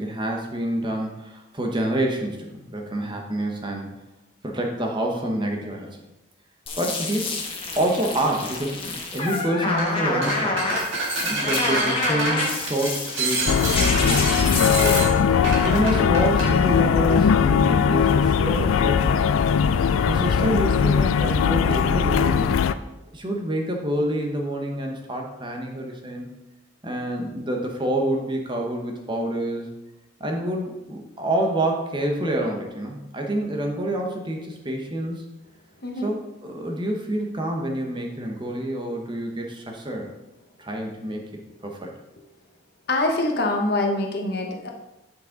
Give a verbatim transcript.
It has been done for generations to welcome happiness and protect the house from negative energy. But it is also art because every person has their own style. Because they different thoughts, creativity. Even a small thing she would wake up early in the morning and start planning her design, and the, the floor would be covered with powders, and would all walk carefully around it. You know, I think Rangoli also teaches patience. So, uh, do you feel calm when you make Rangoli, or do you get stressed trying to make it perfect? I feel calm while making it.